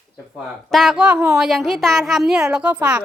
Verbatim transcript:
จะฝากตาก็ห่ออย่างที่ตาทำเนี่ยแล้วก็ฝาก